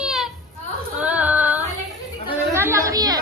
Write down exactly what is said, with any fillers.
लग रही है।